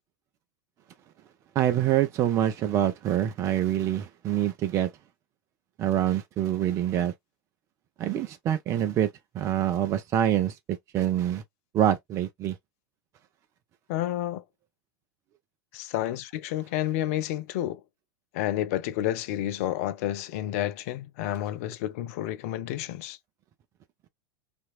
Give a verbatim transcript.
I've heard so much about her. I really need to get around to reading that. I've been stuck in a bit uh, of a science fiction rut lately. Uh, Science fiction can be amazing too. Any particular series or authors in that chain? I'm always looking for recommendations.